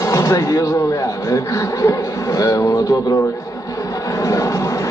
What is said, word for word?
Sai che io sono leale, è una tua prerogativa.